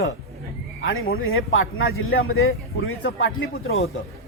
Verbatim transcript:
आणि म्हणून हे पाटणा जिल्ह्यामध्ये पूर्वीचं पाटलीपुत्र होतं.